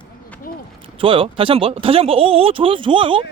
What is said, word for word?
좋아요. 다시 한번 다시 한번 오, 오 저 선수 좋아요.